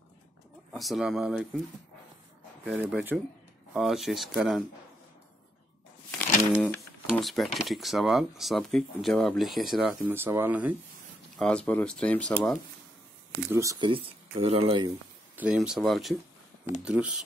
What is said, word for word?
अस्सलाम वालेकुम प्यारे बच्चों, आज करान पे सवाल सबक जवाब लिखे रात इन सवाल हैं। आज पर त्रेम सवाल दुरुस्त कर रलायू। त्रेम सवाल दुरुस्त